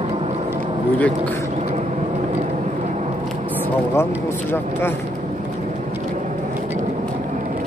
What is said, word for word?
бөлек салған осы жаққа.